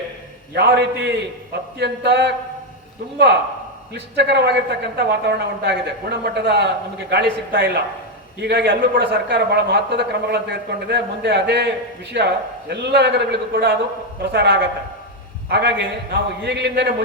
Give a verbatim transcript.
ಯಾವ ರೀತಿ ಅತ್ಯಂತ ತುಂಬಾ ಕ್ಲಿಷ್ಟಕರವಾಗಿರ್ತಕ್ಕಂಥ ವಾತಾವರಣ ಉಂಟಾಗಿದೆ, ಗುಣಮಟ್ಟದ ನಮಗೆ ಗಾಳಿ ಸಿಗ್ತಾ ಇಲ್ಲ. ಹೀಗಾಗಿ ಅಲ್ಲೂ ಕೂಡ ಸರ್ಕಾರ ಬಹಳ ಮಹತ್ವದ ಕ್ರಮಗಳನ್ನು ತೆಗೆದುಕೊಂಡಿದೆ. ಮುಂದೆ ಅದೇ ವಿಷಯ ಎಲ್ಲ ನಗರಗಳಿಗೂ ಕೂಡ ಅದು ಪ್ರಸಾರ ಆಗತ್ತೆ. ಹಾಗಾಗಿ ನಾವು ಈಗಲಿಂದನೇ